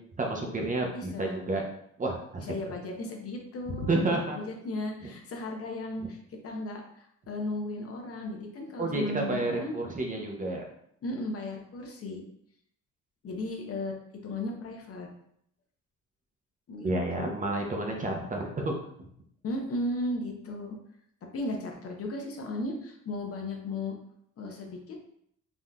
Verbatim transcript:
Sama supirnya bisa Bisa. juga. Wah, Bisa asik ya tuh. budgetnya segitu gitu, budgetnya seharga yang kita nggak, eee, nungguin orang. Jadi kan kalau Oh, jadi sama kita temen bayarin kan kursinya juga ya? mhm, bayar kursi. Jadi, eee, hitungannya private. Iya ya, Gitu. malah hitungannya charter tuh. Mhm, gitu. Tapi nggak charter juga sih soalnya mau banyak mau, eee, sedikit